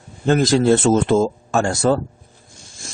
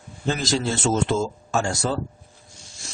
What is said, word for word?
영희신 예수그리스도 안에서